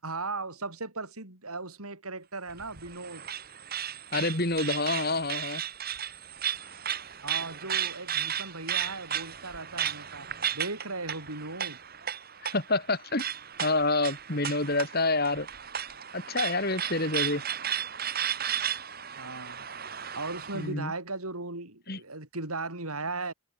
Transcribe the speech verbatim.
हाँ, वो सबसे प्रसिद्ध अ, उसमें एक कैरेक्टर है ना, विनोद। अरे विनोद, हाँ हाँ हाँ हाँ। हाँ, जो एक भूषण भैया है बोलता रहता है हमेशा, देख रहे हो विनोद। हाँ हाँ, विनोद रहता है यार। अच्छा है यार वेब सीरीज है भी। हाँ, और उसमें हम्म। विधायक का जो रोल किरदार निभाया है,